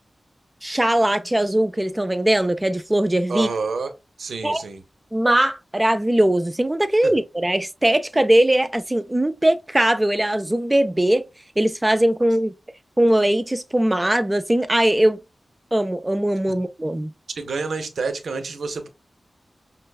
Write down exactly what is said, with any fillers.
chá latte azul que eles estão vendendo, que é de flor de ervilha. Aham, sim, sim. Maravilhoso. Sem contar aquele livro, né? A estética dele é, assim, impecável. Ele é azul bebê. Eles fazem com, com leite espumado, assim. Ai, eu amo, amo, amo, amo, amo. Te ganha na estética antes de você